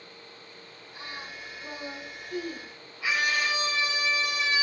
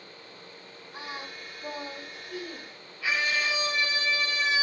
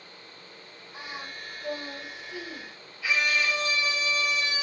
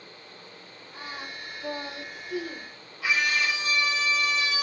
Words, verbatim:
A for tea.